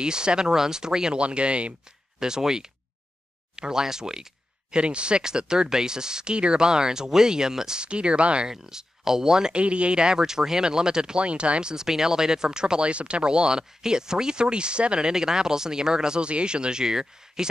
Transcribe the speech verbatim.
He's seven runs, three in one game this week, or last week. Hitting sixth at third base is Skeeter Barnes, William Skeeter Barnes. A one eighty-eight average for him in limited playing time since being elevated from triple A September first. He hit three thirty-seven in Indianapolis in the American Association this year. He's